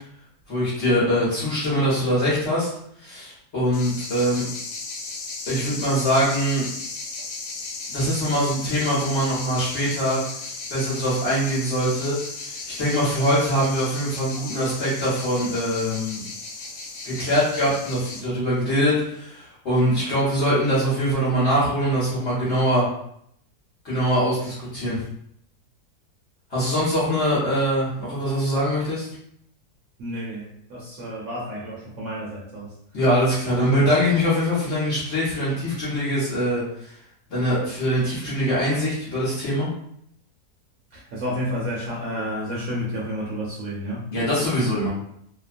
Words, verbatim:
wo ich dir äh, zustimme, dass du da recht hast. Und ähm, ich würde mal sagen, das ist nochmal so ein Thema, wo man nochmal später besser drauf eingehen sollte. Ich denke mal, für heute haben wir auf jeden Fall einen guten Aspekt davon ähm, geklärt gehabt und darüber geredet. Und ich glaube, wir sollten das auf jeden Fall nochmal nachholen und das nochmal genauer, genauer ausdiskutieren. Hast du sonst noch, eine, äh, noch etwas, was du sagen möchtest? Nee, das äh, war es eigentlich auch schon von meiner Seite aus. Ja, alles klar. Dann bedanke ich mich auf jeden Fall für dein Gespräch, für dein tiefgründiges, äh, deine, für deine tiefgründige Einsicht über das Thema. Es war auf jeden Fall sehr, äh, sehr schön, mit dir auf jeden Fall drüber zu reden, ja? Ja, das sowieso immer.